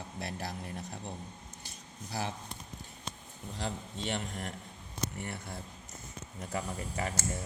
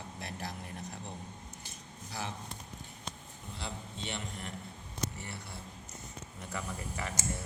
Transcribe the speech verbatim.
แบรนด์ดังเลยนะครับผมภาพภาพเยี่ยมฮะนี่นะครับแล้วกลับมาเป็นการเหมือนเดิม